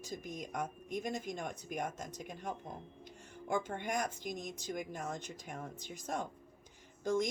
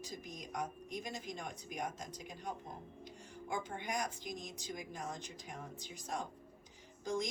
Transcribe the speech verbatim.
to be, even if you know it to be authentic and helpful. Or perhaps you need to acknowledge your talents yourself. Believe